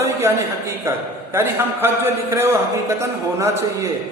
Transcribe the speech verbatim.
यानी हकीकत, यानी हम खत जो लिख रहे हो हकीकतन होना चाहिए।